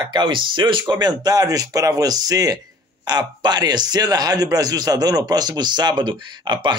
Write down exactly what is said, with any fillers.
destacar os seus comentários para você aparecer na Rádio Brasil Estadão no próximo sábado, a partir